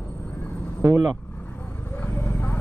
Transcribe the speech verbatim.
ओला